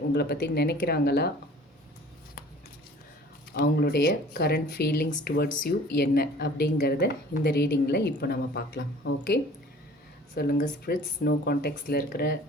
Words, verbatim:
உங்களை பற்றி நினைக்கிறாங்களா? அவங்களுடைய கரண்ட் ஃபீலிங்ஸ் டுவர்ட்ஸ் யூ என்ன அப்படிங்கிறத இந்த ரீடிங்கில் இப்போ நம்ம பார்க்கலாம். ஓகே, சொல்லுங்கள் ஸ்பிரிட்ஸ். நோ கான்டெக்ஸ்டில் இருக்கிற